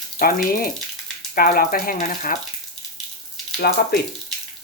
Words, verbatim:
ตอนนี้กาวเราก็แห้งแล้วนะครับเราก็ปิด